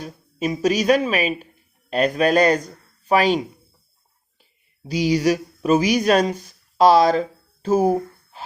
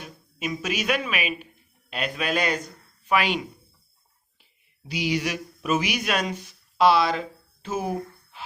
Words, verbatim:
imprisonment as well as fine. These provisions are to